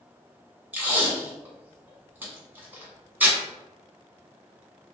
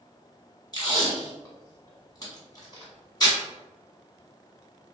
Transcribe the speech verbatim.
(no speech)